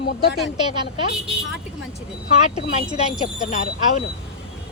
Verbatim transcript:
ముద్ద తింటే కనుక హార్ట్కి మంచిది హార్ట్కి మంచిది అని చెప్తున్నారు. అవును,